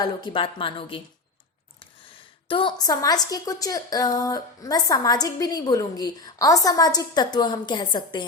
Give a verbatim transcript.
वालों की बात मानोगे। तो समाज के कुछ आ, मैं सामाजिक भी नहीं बोलूंगी, असामाजिक तत्व हम कह सकते हैं